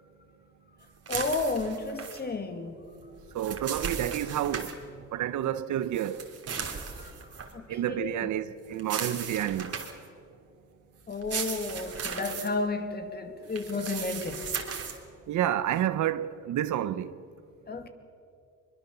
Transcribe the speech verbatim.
Oh, interesting. So probably that is how potatoes are still here in the Okay. biryanis, in modern biryanis. Oh, so that's how it, it, it, it was invented. Yeah, I have heard this only. Okay.